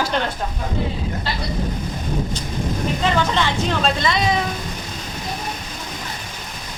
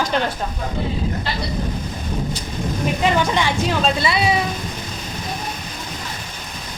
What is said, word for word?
Basta, basta. Becar, vas a la chino, para te la...